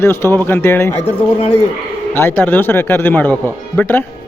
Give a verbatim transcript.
ದಿವಸ ತೊಗೋಬೇಕಂತೇಳಿ ಐದಾರು ತೊಗೋರಿ ನಾಳೆಗೆ ಆಯ್ತಾರು ದಿವಸ ಖರೀದಿ ಮಾಡಬೇಕು ಬಿಟ್ರೆ